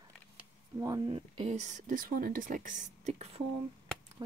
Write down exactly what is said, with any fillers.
one is this one in this like stick form.